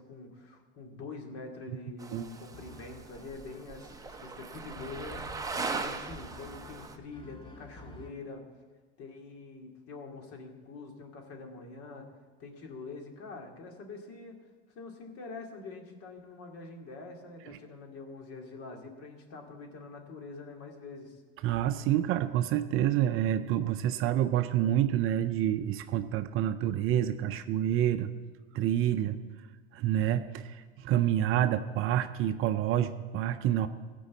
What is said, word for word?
com, com dois metros de comprimento, ali é bem perigoso. Tem trilha, tem cachoeira, tem, tem um almoço ali incluso, tem um café da manhã, tem tirolesa. E cara, queria saber se você não se interessa onde a gente está indo numa viagem dessa, né? Tá tirando ali alguns dias de lazer pra gente estar aproveitando a natureza, né, mais vezes. Ah, sim, cara, com certeza. É, tu- você sabe, eu gosto muito, né, de esse contato com a natureza, cachoeira, trilha, né, caminhada, parque ecológico, parque não.